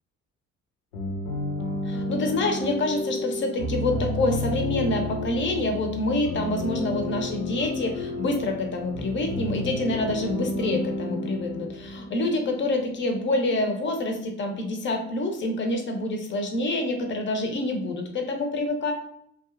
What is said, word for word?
Ну, ты знаешь, мне кажется, что все-таки вот такое современное поколение, вот мы, там, возможно, вот наши дети, быстро к этому привыкнем, и дети, наверное, даже быстрее к этому привыкнут. Люди, которые такие более в возрасте, там, пятьдесят плюс, им, конечно, будет сложнее, некоторые даже и не будут к этому привыкать.